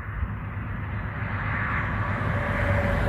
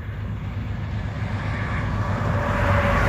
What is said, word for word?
(no speech)